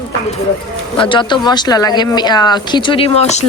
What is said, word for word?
যত মশলা লাগে খিচুড়ি মশলা